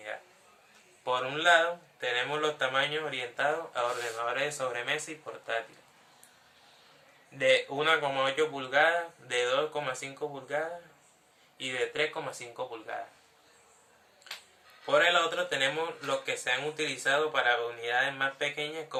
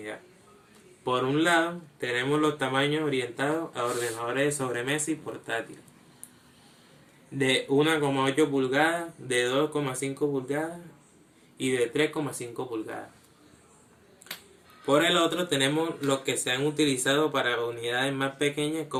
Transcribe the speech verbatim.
Por un lado, tenemos los tamaños orientados a ordenadores de sobremesa y portátiles. De uno coma ocho pulgadas, de dos coma cinco pulgadas y de tres coma cinco pulgadas. Por el otro tenemos los que se han utilizado para unidades más pequeñas, como